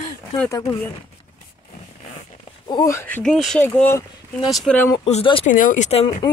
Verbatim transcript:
Tá, tá com medo. O guincho chegou e nós furamos os dois pneus. Estamos